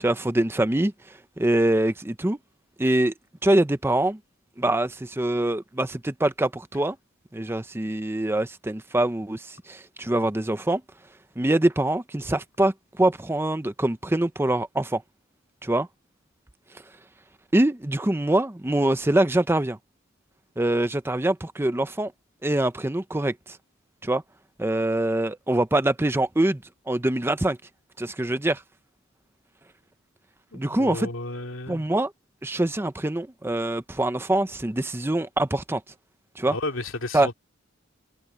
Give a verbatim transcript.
tu vas fonder une famille et, et tout. Et tu vois, il y a des parents, bah c'est ce- bah, c'est peut-être pas le cas pour toi, et genre si, euh, si t'as une femme ou si tu veux avoir des enfants, mais il y a des parents qui ne savent pas quoi prendre comme prénom pour leur enfant, tu vois. Et du coup, moi, mon, c'est là que j'interviens. Euh, j'interviens pour que l'enfant ait un prénom correct, tu vois. Euh, on va pas l'appeler Jean-Eudes en deux mille vingt-cinq, tu vois ce que je veux dire. Du coup, en fait, pour Ouais. moi, choisir un prénom euh, pour un enfant, c'est une décision importante. Tu vois? Ouais, mais ça Ça, descend.